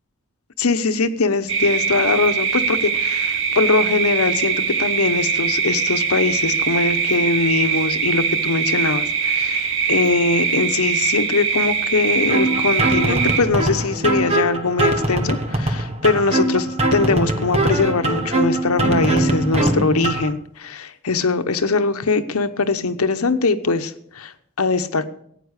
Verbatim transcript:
Sí, sí, sí, tienes, tienes toda la razón. Pues porque por lo general siento que también estos, estos países como en el que vivimos y lo que tú mencionabas, eh, en sí siento que como que el continente, pues no sé si sería ya algo muy extenso, pero nosotros tendemos como a preservar mucho nuestras raíces, nuestro origen. Eso, eso es algo que, que me parece interesante y pues a destacar.